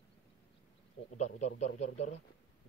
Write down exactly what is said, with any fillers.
О, удар, удар, удар, удар, удар.